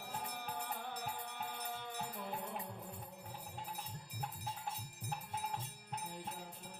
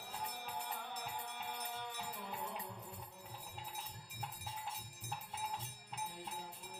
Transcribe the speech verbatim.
(no speech)